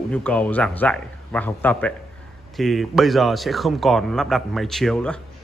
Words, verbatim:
nhu cầu giảng dạy và học tập ấy, thì bây giờ sẽ không còn lắp đặt máy chiếu nữa.